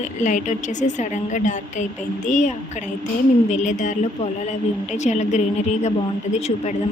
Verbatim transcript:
Light వచ్చేసి సడన్గా dark అయిపోయింది. అక్కడైతే మేము వెళ్ళే దారిలో పొలాలు అవి ఉంటాయి, చాలా గ్రీనరీగా బాగుంటుంది. చూపెడదాం